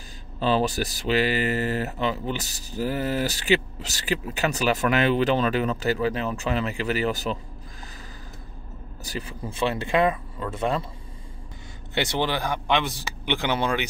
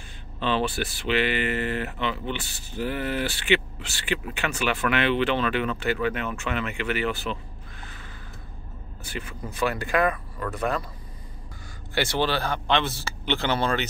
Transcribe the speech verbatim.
Oh, what's this? We oh, we'll uh, skip, skip, cancel that for now. We don't want to do an update right now. I'm trying to make a video, so let's see if we can find the car or the van. Okay, so what I, I was looking on one of these